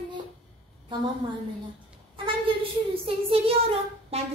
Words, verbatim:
Tamam Marmela. Tamam görüşürüz. Seni seviyorum. Ben de